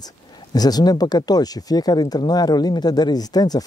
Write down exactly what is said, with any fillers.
Însă suntem păcătoși și fiecare dintre noi are o limită de rezistență